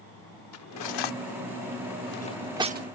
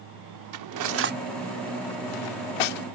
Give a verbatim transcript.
(no speech)